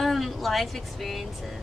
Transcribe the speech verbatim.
Um, life experiences.